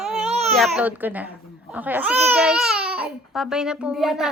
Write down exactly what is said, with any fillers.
I-upload ko na. Okay, sige guys. Pabay na po muna.